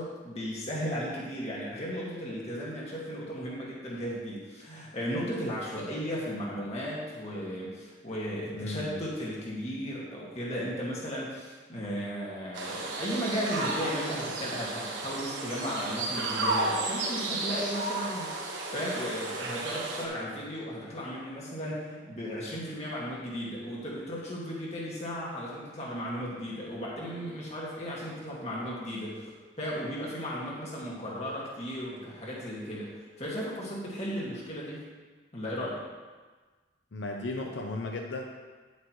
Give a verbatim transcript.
بيسهّل عليك كتير، يعني غير نقطة الالتزام أنا شايف في نقطة مهمة جدًا جات دي، آآ نقطة العشوائية في المعلومات و والتشتُّت الكبير أو كده، أنت مثلًا آآ أي مجال من دول أنت هت هتحاول تجمّع معلومات من الفيديوهات، فأنت مش هتلاقي مثلًا فاهم، هتقعد تتفرّج على الفيديو هتطلع منه مثلًا بعشرين في المِيّة معلومات جديدة، وت وتروح تشوف فيديو تاني ساعة علشان تطلع بمعلومة جديدة، وبعدين مش عارف إيه عشان تطلع بمعلومة جديدة، فاهم، وبيبقى في معلومات مثلًا مكرّرة كتير وحاجات زي كده، فأنا شايف الكورسات بتحل المشكلة دي، والّا إيه رأيك؟ ما دي نقطة مهمة جدًا